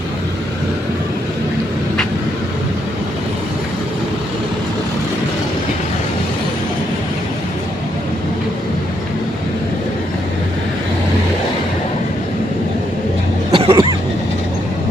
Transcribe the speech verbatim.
(no speech)